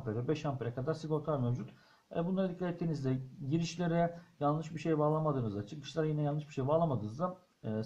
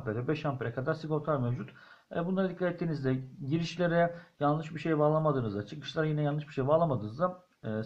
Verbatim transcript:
beş ampere kadar sigortalar mevcut. Bunlara dikkat ettiğinizde girişlere yanlış bir şey bağlamadığınızda, çıkışlara yine yanlış bir şey bağlamadığınızda